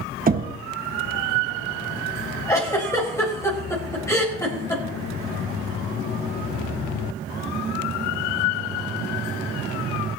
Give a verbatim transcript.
(no speech)